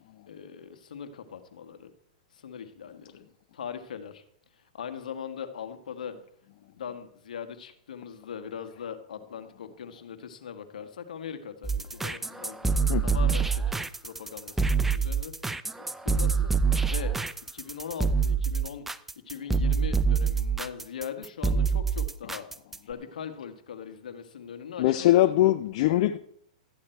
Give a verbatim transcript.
e, sınır kapatmaları, sınır ihlalleri, tarifeler. Aynı zamanda Avrupa'dan ziyade çıktığımızda biraz da Atlantik Okyanusu'nun ötesine bakarsak Amerika tabii ki. Tamamen propagandası üzerine. Ve iki bin on altı, iki bin on, iki bin yirmi döneminden ziyade şu anda çok çok daha radikal politikalar izlemesinin önünü açıyor. Mesela bu gümrük